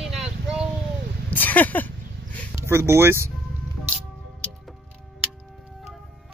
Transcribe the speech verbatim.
For the boys.